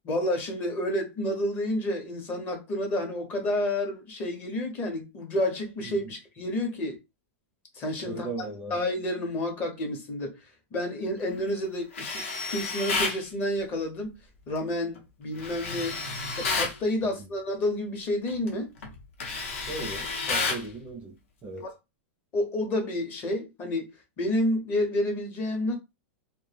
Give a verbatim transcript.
Vallahi şimdi öyle Nadal deyince insanın aklına da hani o kadar şey geliyor ki hani ucu açık bir Hmm. şeymiş gibi geliyor ki sen şimdi Öyle tam vallahi. daha iyilerini muhakkak yemişsindir. Ben İn- Endonezya'da işi kıyısının köşesinden yakaladım. Ramen bilmem ne. Hatta da aslında Nadal gibi bir şey değil mi? Doğru. Sen söylediğin ödül. Evet. O, o da bir şey. Hani benim ve- verebileceğim not